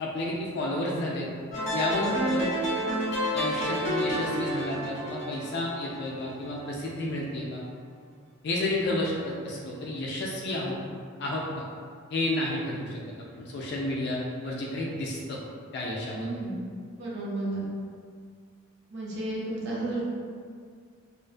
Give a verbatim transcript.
आपले किती फॉलोअर्स झालेत, यावरून ठरतं, की आयुष्यात तुम्ही यशस्वी झालात का? किंवा पैसा येतोय का? किंवा प्रसिद्धी मिळतेय का? हे जरी ठरवू शकत असलो, तरी यशस्वी आहोत आहोत का? हे नाही ठरवू शकत आपण सोशल मीडियावर जे काही दिसतं त्या यशामध्ये. हं, बरोबर बोललात. म्हणजे तुमचा असा